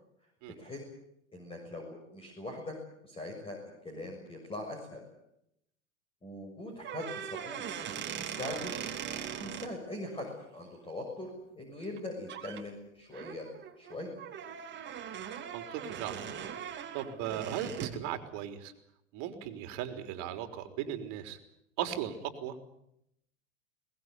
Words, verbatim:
إمم. بتحس إنك لو مش لوحدك وساعتها الكلام بيطلع أسهل. ووجود حد صديق يساعده بيساعد أي حد عنده توتر إنه يبدأ يتكلم شوية شوية. منطقي فعلًا. طب آه، هل الاستماع كويس ممكن يخلّي العلاقة بين الناس أصلًا أقوى؟